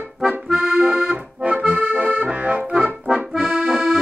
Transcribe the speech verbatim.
(no speech)